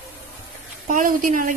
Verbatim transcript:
பால் ஊற்றி நல்லா